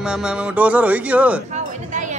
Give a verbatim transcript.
Mà mà, mà đồ sao đổi kia? Không, cái tay